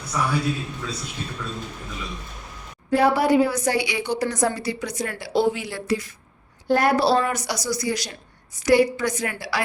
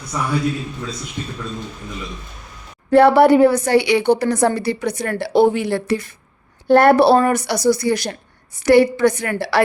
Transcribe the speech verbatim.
സാഹചര്യം ഇവിടെ സൃഷ്ടിക്കപ്പെടുന്നു എന്നുള്ളത്. വ്യാപാരി വ്യവസായി ഏകോപന സമിതി president O V Latheef, lab owners association state president